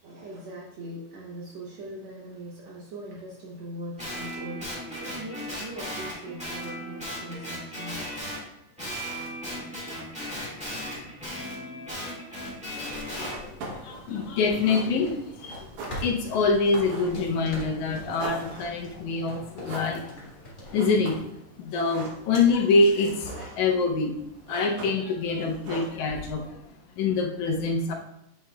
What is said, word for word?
Exactly, and the social dynamics are so interesting to watch unfold. It makes you appreciate how human connection. Definitely, it's always a good reminder that our current way of life isn't the only way it's ever been. I tend to get a bit catch up in the present